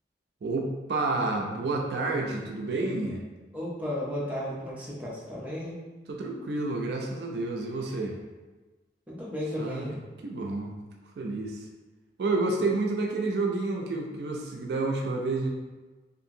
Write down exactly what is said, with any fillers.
Opa, boa tarde, tudo bem? Opa, boa tarde, como é que você tá? Você tá bem? Tô tranquilo, graças a Deus. E você? Eu tô bem também. Suave? Que bom, fico feliz. Ô, eu gostei muito daquele joguinho que, que você, da última vez.